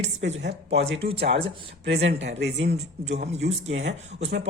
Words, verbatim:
पे जो है पॉजिटिव चार्ज प्रेजेंट है। रेजिन जो हम यूज किए हैं उसमें